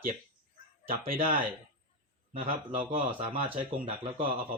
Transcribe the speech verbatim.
เจ็บจับไปได้นะครับเราก็สามารถใช้กรงดักแล้วก็เอาเขา